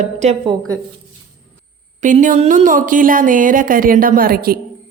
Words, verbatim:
ഒറ്റ പോക്ക്. പിന്നെ ഒന്നും നോക്കിയില്ല, നേരെ കരിയണ്ടം പറക്കി.